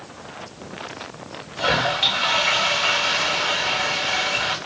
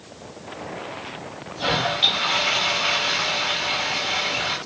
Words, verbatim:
(no speech)